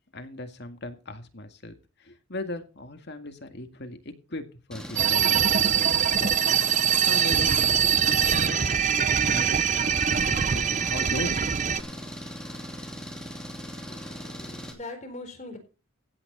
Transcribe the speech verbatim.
And I sometimes ask myself whether all families are equally equipped for this kind of responsibility, or whether some families just simply manage all loads. That emotional